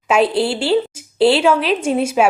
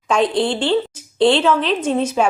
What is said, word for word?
তাই এই দিন এই রঙের জিনিস ব্যবহার